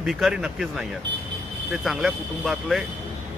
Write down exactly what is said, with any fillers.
भिकारी नक्कीच नाही आहेत. ते चांगल्या कुटुंबातले